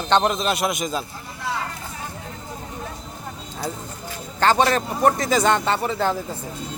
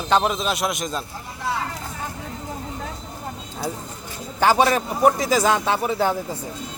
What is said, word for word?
কাপড়ের দোকান সরাসরি যান, কাপড়ের পট্টিতে যান, তারপরে দেখা যাইতেছে।